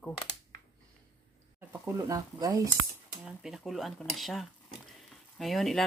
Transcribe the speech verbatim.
ko. Nagpakulo na ako guys. Ayan, pinakuluan ko na siya. Ngayon, ilalagay